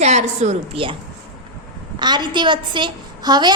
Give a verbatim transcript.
ચારસો રૂપિયા. આ રીતે વધશે. હવે